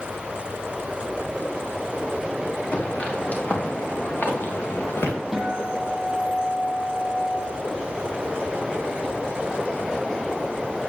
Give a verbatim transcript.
(no speech)